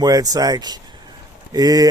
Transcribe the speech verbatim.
Moed Sac. Et